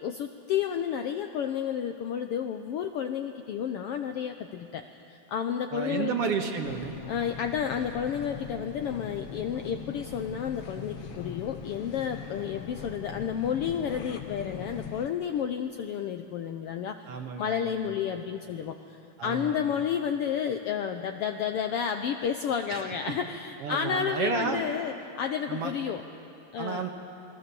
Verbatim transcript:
சுத்தியும் வந்து நெறைய குழந்தைகள் இருக்கும்பொழுது, ஒவ்வொரு குழந்தைங்ககிட்டயும் நான் நெறைய கத்துக்கிட்டேன். அந்த அ எந்த குழந்தைங்களுக்கு மாரி விஷயங்கள்ங்க? அ அதான் அந்த குழந்தைங்க கிட்ட வந்து நம்ம என்ன எப்படி சொன்னா அந்த குழந்தைக்கு புரியும்? எந்த அ எப்படி சொல்றது? அந்த மொழிங்கிறது வேறங்க. அந்த குழந்தை மொழின்னு சொல்லி ஒண்ணு இருக்கும் இல்லைங்களாங்களா? ஆமாங்க, மழலை மொழி அப்படின்னு சொல்லுவோம். அந்த ஆமாங்க. மொழி வந்து அ தப் தப் த த ப அப்படி பேசுவாங்க அவங்க. ஆ, ஆமா. ஆனாலுமே ஏன்னா, வந்து அது எனக்கு நம்ம புரியும். அ. ஆனா